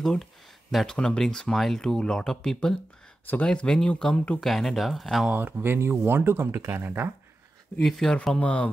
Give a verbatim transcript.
good. That's gonna bring smile to a lot of people. So guys, when you come to Canada, or when you want to come to Canada, if you are from a